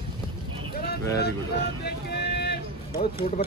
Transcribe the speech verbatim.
Very good. बहुत छोट